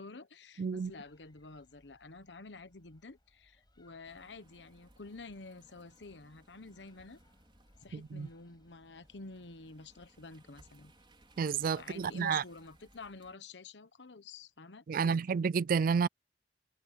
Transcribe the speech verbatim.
ثورة. بس مم. لا بجد بهزر، لا انا هتعامل عادي جدا، وعادي يعني كلنا سواسية، هتعامل زي ما انا صحيت من النوم ما كني بشتغل في بنك مثلا. بالظبط. لا عادي، ايه انا مشهورة ما بتطلع من ورا الشاشة وخلاص، فاهمة؟ انا بحب جدا ان انا